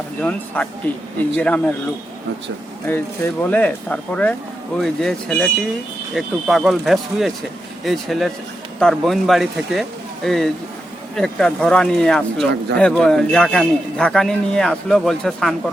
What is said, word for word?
জন সাক্ষী এই গ্রামের লোক। আচ্ছা, সে বলে তারপরে ওই যে ছেলেটি একটু পাগল ভেস হয়েছে, এই ছেলে তার বোন বাড়ি থেকে এই একটা ধরা নিয়ে আসলো, ঝাঁকানি ঝাঁকানি নিয়ে আসলো, বলছে স্নান